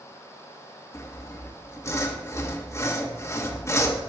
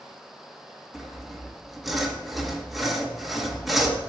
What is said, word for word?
(no speech)